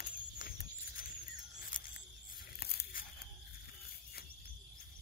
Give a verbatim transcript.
(no speech)